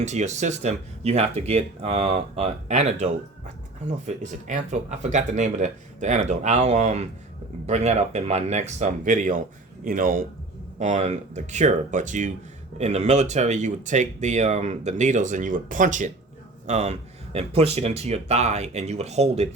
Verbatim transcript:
into your system, you have to get uh, an antidote. I don't know if it is it anthrop. I forgot the name of the, the antidote. I'll um bring that up in my next um video, you know, on the cure. But you in the military, you would take the um the needles and you would punch it um and push it into your thigh, and you would hold it